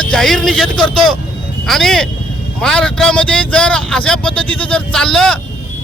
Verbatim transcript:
जाहीर निषेध करतो आणि महाराष्ट्रामध्ये जर अशा पद्धतीचं जर चाललं